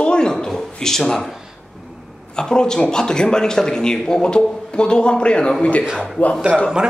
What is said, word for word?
そういうのと一緒なのよ。アプローチもパッと現場に来た時に同伴プレイヤーの見て、うわだから